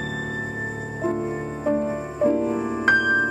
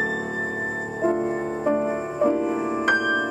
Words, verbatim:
(no speech)